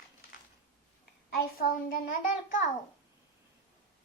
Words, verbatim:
I found another cow.